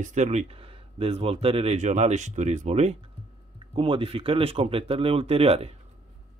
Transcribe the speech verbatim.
Ministerului Dezvoltării Regionale și Turismului, cu modificările și completările ulterioare.